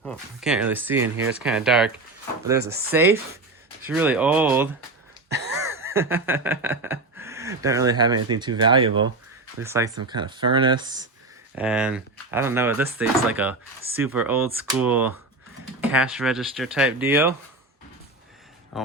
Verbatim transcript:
Oh, I can't really see in here. It's kind of dark. But there's a safe. It's really old. Don't really have anything too valuable. Looks like some kind of furnace. And I don't know what this thing's like, a super old school cash register type deal.